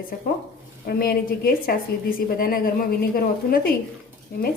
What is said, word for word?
શકો, પણ મેં એની જગ્યાએ છાશ લીધી છે. બધાના ઘરમાં વિનેગર હોતું નથી, મેં